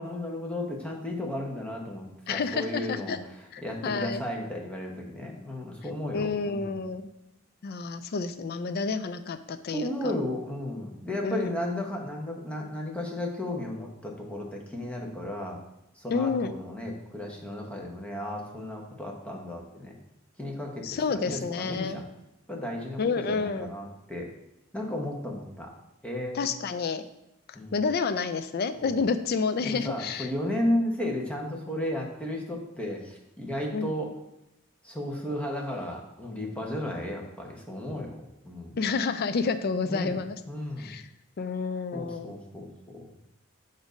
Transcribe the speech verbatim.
なるほどなるほどってちゃんと意図があるんだなと思ってさ、そういうのをやってくだはい。さいみたいに言われるときね。うん、そう思ううよ。うん。ーん。ああ、そうですね。まあ、無駄ではなかったとというか。思うよ。うん。で、やっぱりなんうん。だか、なんだ、な、何かしら興味を持ったところって気になるから、その後うん。のね、暮らしの中でもね、ああ、そんなことあったんだってね、気にかけてさ、そうです見るのがいいじゃん。ね。これは大事なうんことじゃないかうん。なって、なんか思った思った。確えかに、ー、う無駄ではん。ないですね。どっそう。ちもね。でもさ、そうよねん生でちゃんとそれやってる人って意外うん。と少数派だから立派じゃないやっぱりそう思うよ。うん。ありがとうございまね。うす。ん。うそうそーん。うそうそう。